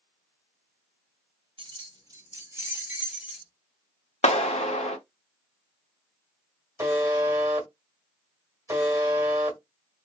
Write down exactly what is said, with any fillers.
(no speech)